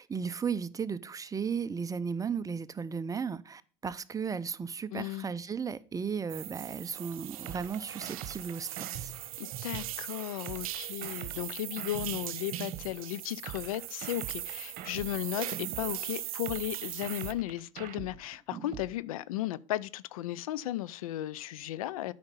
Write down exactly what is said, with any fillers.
Il faut éviter de toucher les anémones ou les étoiles de mer parce qu'elles sont super Mmh. fragiles et heu, bah, elles sont vraiment susceptibles au stress. D'accord, OK. Donc les bigorneaux, les patelles ou les petites crevettes, c'est OK. Je me le note et pas OK pour les anémones et les étoiles de mer. Par contre, tu as vu, bah, nous, on n'a pas du tout de connaissances, hein, dans ce sujet-là.